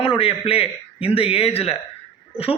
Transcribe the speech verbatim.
அவங்களுடைய ப்ளே இந்த ஏஜில்